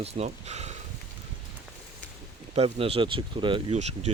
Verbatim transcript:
No, pewne rzeczy, które już gdzieś